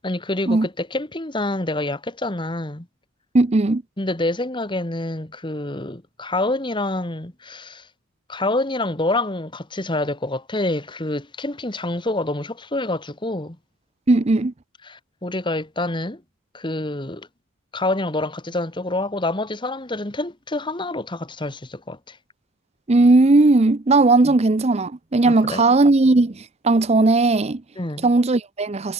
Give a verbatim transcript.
아니, 그리고 어, 그때 캠핑장 내가 예약했잖아. 응, 응. 근데 내 생각에는 그, 가은이랑, 가은이랑 너랑 같이 자야 될 것 같아. 그 캠핑 장소가 너무 협소해가지고, 응, 응. 우리가 일단은 그, 가은이랑 너랑 같이 자는 쪽으로 하고, 나머지 사람들은 텐트 하나로 다 같이 잘 수 있을 것 같아. 음, 난 완전 괜찮아. 아, 왜냐면 그래? 가은이랑 전에 응. 경주 여행을 갔